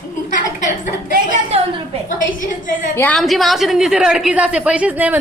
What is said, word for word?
आमची मावशी निस्ती रडकीच असते, पैसेच नाही.